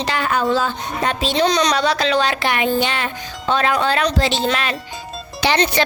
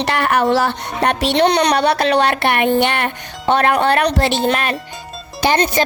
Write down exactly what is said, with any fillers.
perintah Allah, Nabi Nuh membawa keluarganya, orang-orang beriman, dan